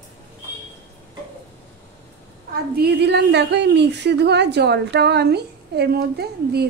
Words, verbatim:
আর দিয়ে দিলাম দেখো এই মিক্সি ধোয়া জলটাও আমি এর মধ্যে দিয়ে